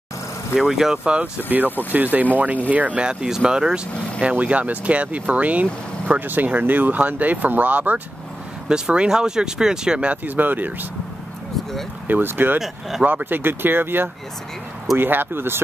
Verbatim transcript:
Here we go, folks. A beautiful Tuesday morning here at Matthews Motors, and we got Miss Kathy Farine purchasing her new Hyundai from Robert. Miss Farine, how was your experience here at Matthews Motors? It was good. It was good. Robert take good care of you? Yes, he did. Were you happy with the service?